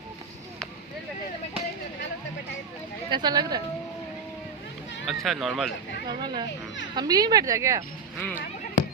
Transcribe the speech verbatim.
कैसा लग रहा है? अच्छा, नॉर्मल है। नॉर्मल है। हम भी यहीं बैठ जाए क्या?